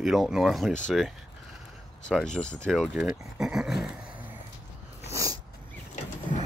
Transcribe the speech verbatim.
you don't normally see, besides just the tailgate.